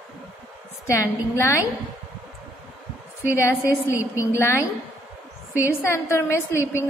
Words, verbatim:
standing line, फिर ऐसे sleeping line, फिर सेंटर में स्लीपिंग